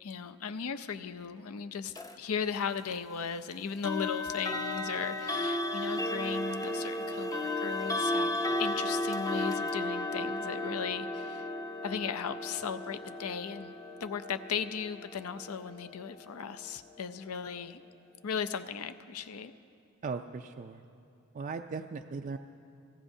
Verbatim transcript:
You know, I'm here for you. Let me just hear the how the day was and even the little things or, you know, agreeing that certain coworkers have interesting ways of doing things. It really, I think it helps celebrate the day and the work that they do, but then also when they do it for us is really, really something I appreciate. Oh, for sure. Well, I definitely learned